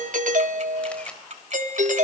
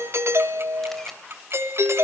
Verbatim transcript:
(no speech)